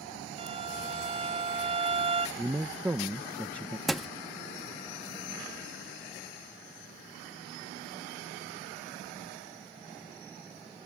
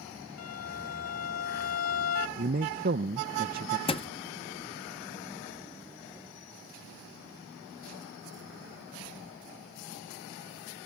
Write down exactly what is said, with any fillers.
Email from Lachipati.